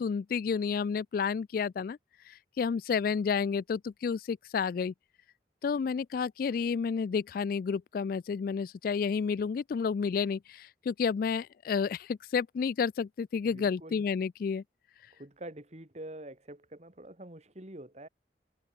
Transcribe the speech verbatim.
सुनती क्यों नहीं है? हमने प्लान किया था ना कि हम सेवन जाएँगे, तो तू क्यों सिक्स आ गई? तो मैंने कहा कि अरे ये मैंने देखा नहीं ग्रुप का मैसेज, मैंने सोचा यहीं मिलूँगी, तुम लोग मिले नहीं। क्योंकि अब मैं अ, एक्सेप्ट नहीं कर सकती थी कि बिल्कुल, गलती मैंने की है। खुद का डिफीट एक्सेप्ट करना थोड़ा-सा मुश्किल ही होता है।